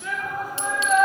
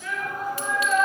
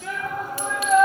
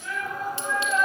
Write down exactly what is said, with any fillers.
(no speech)